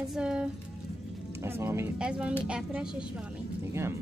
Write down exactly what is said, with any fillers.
Ez, uh, ez valami... Ez valami epres és valami. Igen?